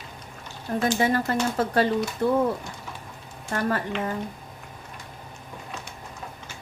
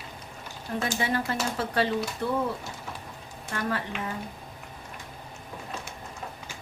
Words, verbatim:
Ang ganda ng kanyang pagkaluto. Tama lang.